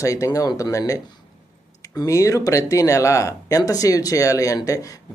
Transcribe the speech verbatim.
సహితంగా ఉంటుందండి. మీరు ప్రతి నెల ఎంత సేవ్ చేయాలి అంటే